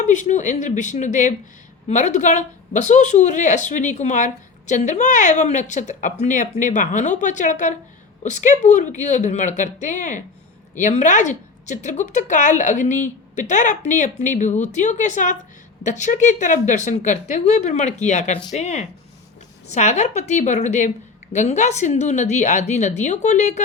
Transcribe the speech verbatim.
विष्णु, इंद्र, विष्णुदेव, मरुदगण, वसु, सूर्य, अश्विनी कुमार, चंद्रमा एवं नक्षत्र अपने अपने वाहनों पर चढ़कर उसके पूर्व की ओर भ्रमण करते हैं। यमराज, चित्रगुप्त, काल, अग्नि, पितर अपनी अपनी विभूतियों के साथ दक्षिण की तरफ दर्शन करते हुए भ्रमण किया करते हैं। सागरपति वरुणदेव गंगा, सिंधु नदी आदि नदियों को लेकर